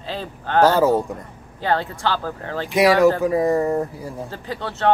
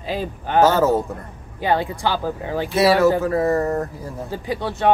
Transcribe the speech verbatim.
a uh, bottle opener. Yeah, like a top opener, like can you know, opener, the, you know, the pickle jar.